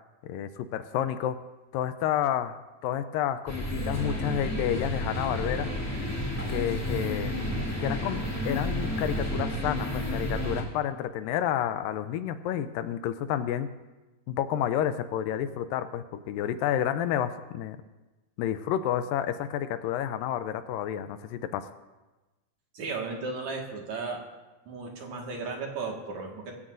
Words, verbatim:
eh, Supersónico, todas estas, todas estas comiquitas, muchas de, de ellas de Hanna-Barbera, que, que, que eran, com- eran caricaturas sanas, pues caricaturas para entretener a, a los niños, pues, y tam- incluso también un poco mayores se podría disfrutar, pues, porque yo ahorita de grande me, vas- me, me disfruto esa, esas caricaturas de Hanna-Barbera todavía, no sé si te pasa. Sí, obviamente uno la disfruta mucho más de grande por, por lo mismo que